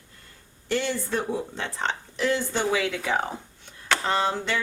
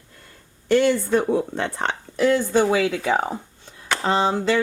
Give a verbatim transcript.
is the, ooh, that's hot, is the way to go. Um, there